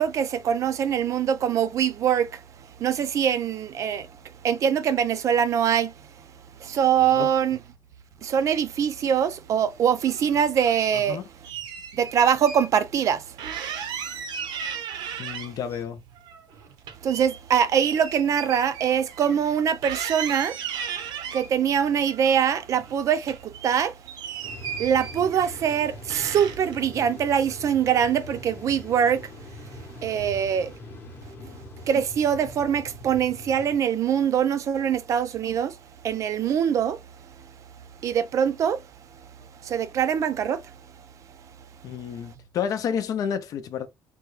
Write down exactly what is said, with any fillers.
que se conoce en el mundo como WeWork. No sé si en... Eh, entiendo que en Venezuela no hay. Son, son edificios o u oficinas de, uh-huh. de trabajo compartidas. Mm, ya veo. Entonces, ahí lo que narra es como una persona que tenía una idea, la pudo ejecutar, la pudo hacer súper brillante, la hizo en grande porque WeWork eh, creció de forma exponencial en el mundo, no solo en Estados Unidos, en el mundo, y de pronto se declara en bancarrota. Mm. Todas estas series son de Netflix, ¿verdad?